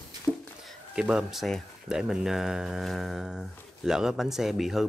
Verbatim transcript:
cái bơm xe để mình uh, lỡ bánh xe bị hư